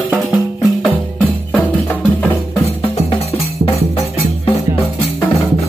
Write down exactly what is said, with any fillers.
(no speech)